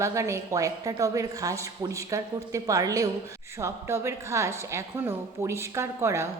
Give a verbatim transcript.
বাগানে কয়েকটা টবের ঘাস পরিষ্কার করতে পারলেও সব টবের ঘাস এখনও পরিষ্কার করা